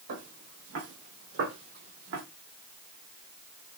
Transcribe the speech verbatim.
(no speech)